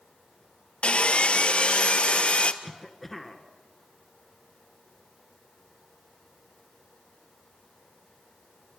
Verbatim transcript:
(no speech)